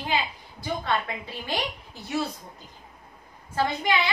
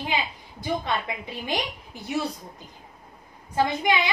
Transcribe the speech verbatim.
है जो कारपेंट्री में यूज होती है। समझ में आया?